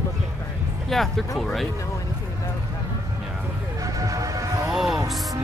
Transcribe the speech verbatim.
Yeah, they're cool, right? Yeah. Oh, snap.